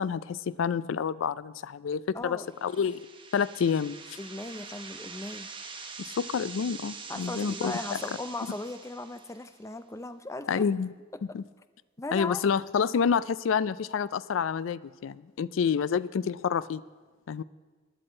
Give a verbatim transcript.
أصلًا هتحسّي فعلًا في الأول بأعراض انسحاب، هي الفكرة بس آه. في أول تلات أيام. إدمان يا فندم، إدمان. السُكّر إدمان آه، عارفة زي ما تبقي بقى عصب أم عصبية كده بقى عمّالة تصرّخي في العيال كلّها ومش قادرة. أيوه. أيوه، بس لمّا تتخلّصي منّه هتحسّي بقى إن ما فيش حاجة بتأثّر على مزاجِك يعني، أنتِ مزاجِك أنتِ اللي حُرّة فيه، فاهمة؟